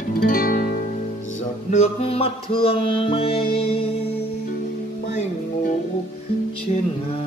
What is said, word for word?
giọt nước mắt thương mây mây ngủ trên ngàn.